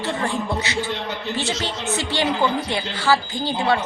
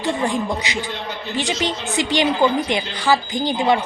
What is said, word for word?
আব্দুর রহিম বলছেন, BJP CPM কর্মীদের হাত ভেঙে দেওয়ার